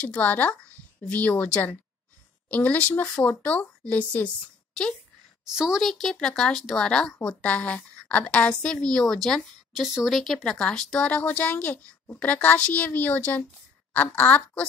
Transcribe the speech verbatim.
पृष्ठ द्वारा वियोजन, इंग्लिश में फोटोलिसिस, ठीक, सूर्य के प्रकाश द्वारा होता है। अब ऐसे वियोजन जो सूर्य के प्रकाश द्वारा हो जाएंगे वो प्रकाशीय वियोजन। अब आपको